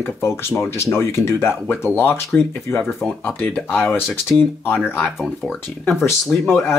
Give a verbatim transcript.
a focus mode. Just know you can do that with the lock screen if you have your phone updated to i O S sixteen on your iPhone fourteen. And for sleep mode, as